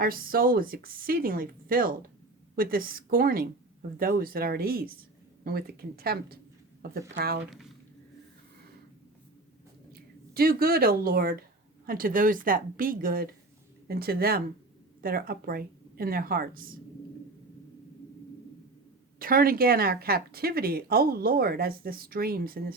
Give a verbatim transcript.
our soul is exceedingly filled with the scorning of those that are at ease, and with the contempt of the proud. Do good, O Lord, unto those that be good, and to them that are upright in their hearts. Turn again our captivity, O Lord, as the streams in the